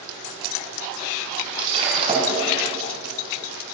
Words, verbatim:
(no speech)